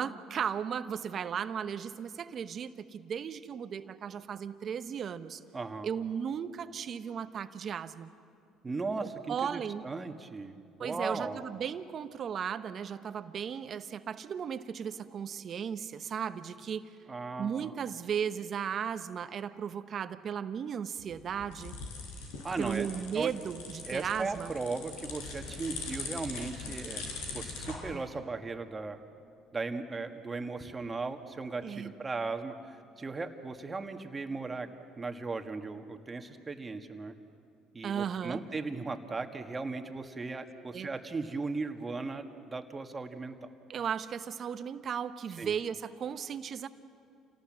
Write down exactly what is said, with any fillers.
calma, você vai lá num alergista, mas você acredita que desde que eu mudei pra cá, já fazem treze anos, Aham. eu nunca tive um ataque de asma. Nossa, que Olhem, interessante. pois é, eu já estava Uau. bem controlada, né? Já estava bem, assim, a partir do momento que eu tive essa consciência, sabe, de que Ah. muitas vezes a asma era provocada pela minha ansiedade, Ah, pelo não, é, meu então medo de ter essa é a asma. prova que você atingiu realmente, é, você superou essa barreira da, da emo- é, do emocional ser um gatilho É. para asma. Se eu rea- você realmente veio morar na Geórgia, onde eu, eu tenho essa experiência, né? E você não Aham. teve nenhum ataque, realmente você, a- você É. atingiu o nirvana da tua saúde mental. Eu acho que essa saúde mental que Sim. veio, essa conscientização.